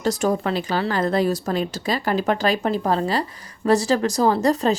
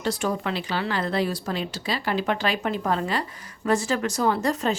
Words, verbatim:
Store பண்ணிக்கலாம்னு நான் அதை தான் யூஸ் பண்ணிகிட்ருக்கேன். கண்டிப்பாக ட்ரை பண்ணி பாருங்கள். வெஜிடபிள்ஸும் வந்து ஃப்ரெஷ்